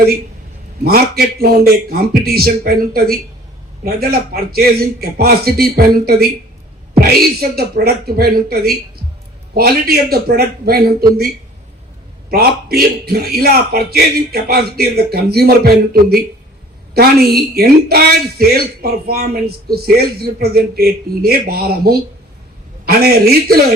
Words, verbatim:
మార్కెట్లో ఉండే కాంపిటీషన్ పైన ఉంటుంది, ప్రజల పర్చేసింగ్ కెపాసిటీ పైన ఉంటుంది, ప్రైస్ ఆఫ్ ద ప్రొడక్ట్ పైన ఉంటుంది, క్వాలిటీ ఆఫ్ ద ప్రొడక్ట్ పైన ఉంటుంది, ప్రాప్తి ఇలా purchasing capacity of the consumer పైన ఉంటుంది. కానీ ఎంటైర్ సేల్స్ పర్ఫార్మెన్స్కు సేల్స్ రిప్రజెంటేటివ్నే భారము అనే రీతిలో